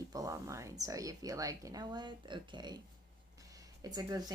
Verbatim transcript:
people online. So you feel like, you know what, okay, it's a good thing